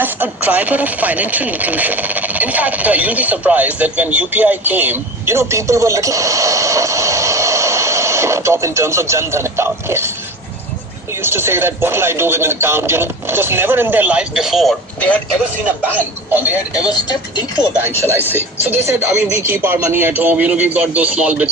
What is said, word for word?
as a driver of financial inclusion. In fact, uh, you'll be surprised that when U P I came, you know, people were little top in terms of Jan Dhan account. Yes. People used to say that, what will I do with an account? You know, because never in their life before they had ever seen a bank, or they had ever stepped into a bank, shall I say. So they said, I mean, we keep our money at home, you know, we've got those small bits